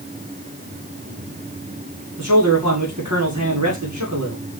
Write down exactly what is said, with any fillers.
The shoulder upon which the colonel's hand rested shook a little.